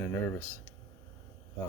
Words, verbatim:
nervous. Uh,